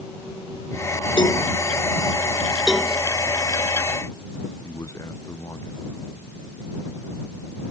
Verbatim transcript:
He was after Marcus.